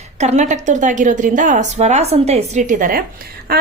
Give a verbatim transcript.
ಕರ್ನಾಟಕದವ್ರದ್ದಾಗಿರೋದ್ರಿಂದ ಸ್ವರಾಸ್ ಅಂತ ಹೆಸರಿಟ್ಟಿದ್ದಾರೆ.